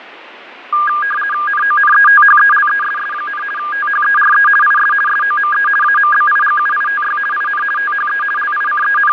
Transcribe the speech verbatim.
(no speech)